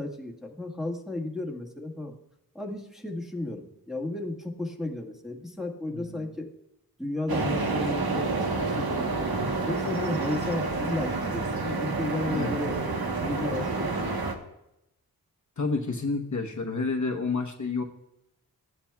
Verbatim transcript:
içi geçer. Kanka halı sahaya gidiyorum mesela, tamam. Abi hiçbir şey düşünmüyorum. Ya bu benim çok hoşuma gidiyor mesela. Bir saat boyunca sanki dünyada hayatlarım varmış gibi hissediyorum. O yüzden böyle halı saha illa gidiyorsun. Ülkeden de böyle duygular yaşıyor musun? Tabii kesinlikle yaşıyorum. Hele de o maçta yok.